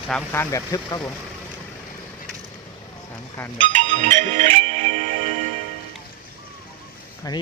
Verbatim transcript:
สามคานแบบทึบครับผมสามคานแบบทึบ